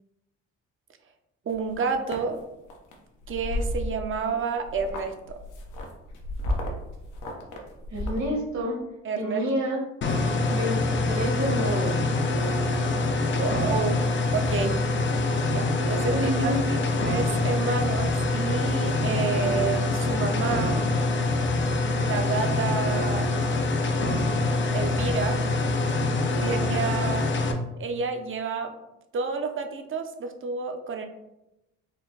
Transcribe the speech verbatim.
un gato que se llamaba Ernesto. Ernesto, Ernesto. tenía... Ok. Entonces tenían tres hermanos y eh, su mamá, la gata Elvira, quería, ella lleva todos los gatitos, los tuvo con el